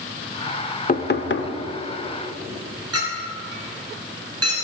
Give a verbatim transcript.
(no speech)